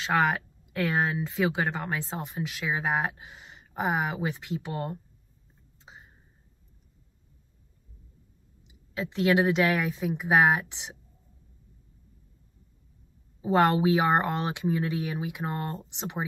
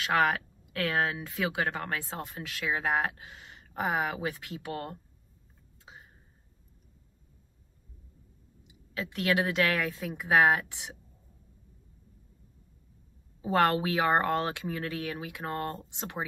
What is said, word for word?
shot and feel good about myself and share that uh, with people. At the end of the day, I think that while we are all a community and we can all support